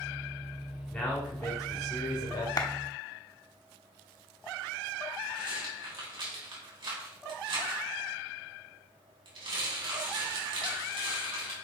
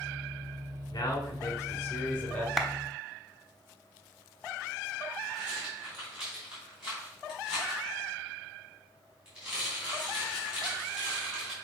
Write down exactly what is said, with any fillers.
Now commence the series of ethics.